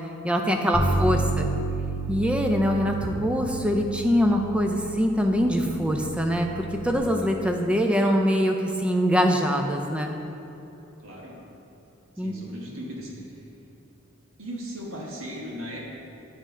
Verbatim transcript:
e ela tem aquela força. E ele, né, o Renato Russo, ele tinha uma coisa assim também de força, né? Porque todas as letras dele eram meio que assim engajadas, né? Claro, sem sombra de dúvidas. E o seu parceiro na época?